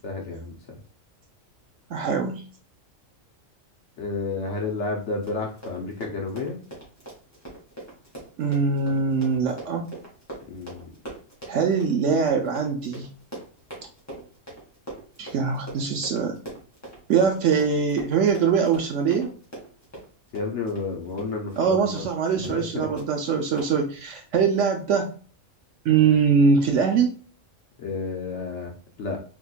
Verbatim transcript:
سهل يا عم سهل. هحاول. أه هل اللاعب ده بيلعب في أمريكا الجنوبية؟ مم... لأ. مم. هل اللاعب عندي كده ما خدناش السؤال، بيلعب في في أمريكا الجنوبية أو الشمالية؟ يا ابني ما قلنا إنه اه مصر صح، معلش معلش ده سوري سوري سوري. هل اللاعب ده مم... في الأهلي؟ أه لا.